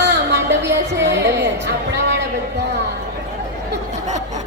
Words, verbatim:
માંડવિયા છે આપણા વાળા બધા